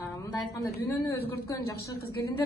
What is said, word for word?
Мындай айтканда дүйнөнү өзгөрткөн жакшы кыз келиндер